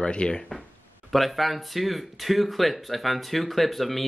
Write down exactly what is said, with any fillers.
right here. But I found two two clips. I found two clips of me